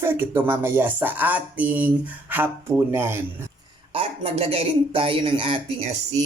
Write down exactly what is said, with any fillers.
ito mamaya sa ating hapunan. At maglagay rin tayo ng ating asin.